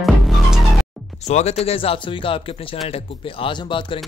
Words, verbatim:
स्वागत है गाइस आप सभी का आपके अपने चैनल टेकबुक पे। आज हम बात करेंगे